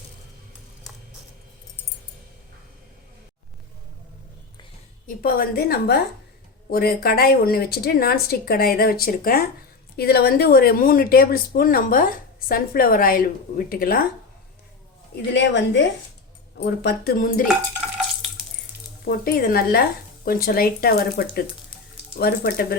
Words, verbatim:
இப்போ வந்து நம்ம ஒரு கடாய் ஒன்று வச்சுட்டு நான்ஸ்டிக் கடாய் தான் வச்சுருக்கேன். இதில் வந்து ஒரு மூணு டேபிள் ஸ்பூன் நம்ம சன்ஃப்ளவர் ஆயில் விட்டுக்கலாம். இதிலே வந்து ஒரு பத்து முந்திரி போட்டு இதை நல்லா கொஞ்சம் லைட்டாக வறுபட்டு வறுபட்ட பிறகு